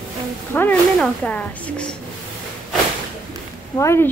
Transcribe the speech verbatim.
Connor Minock asks, why did